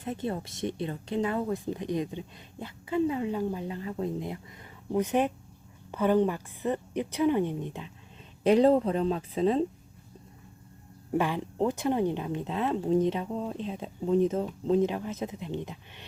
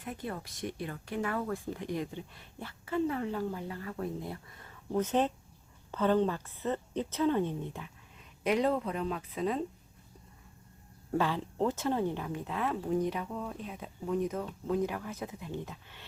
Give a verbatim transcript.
색이 없이 이렇게 나오고 있습니다. 얘들은 약간 나올랑말랑 하고 있네요. 무색 버럭막스 육천 원입니다. 옐로우 버럭막스는 만 오천 원이랍니다. 무늬라고 해야 돼, 무늬도 무늬라고 하셔도 됩니다.